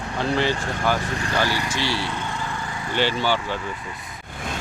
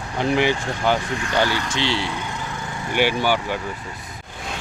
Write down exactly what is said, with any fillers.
Unmatched hospitality, landmark addresses.